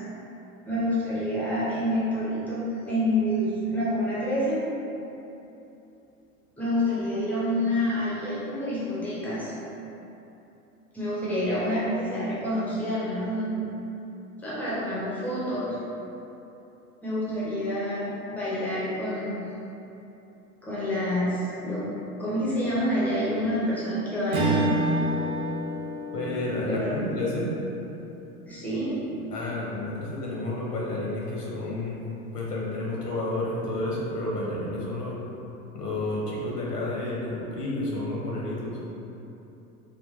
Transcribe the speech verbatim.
Me gustaría en el pueblito, en la Comuna trece, me gustaría ir a una, allí hay como discotecas, me gustaría ir a una que sea reconocida, al menos en, o sea, para tomarme fotos, me gustaría bailar con, con las, lo- ¿cómo es que se llaman? Allá hay unas personas que bailan, Pues la, la Comuna pero trece. sí, Ah, en la Comuna trece tenemos los bailarines que son, pues también tenemos trovadores y todo eso, pero los bailarines son los, los chicos de acá de, de Nucri, que son los morenitos.